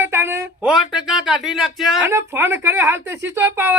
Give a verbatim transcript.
તને સો ટકા કાઢી નાખશે અને ફોન કરે હાલ તે સીચો પાવ